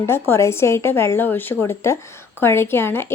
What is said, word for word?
കുറേശ്ശെയായിട്ട് വെള്ളം ഒഴിച്ച് കൊടുത്ത് കുഴയ്ക്കുകയാണ്.